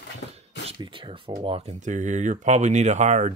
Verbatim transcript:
Just be careful walking through here. You'll probably need to hire